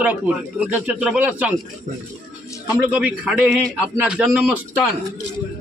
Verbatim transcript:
पूरी तुमका क्षेत्र बोला संघ। हम लोग अभी खड़े हैं अपना जन्म स्थान